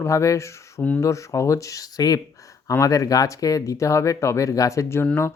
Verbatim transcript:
ভাবে সুন্দর সহজ শেপ আমাদের গাছকে দিতে হবে টবের গাছের জন্য।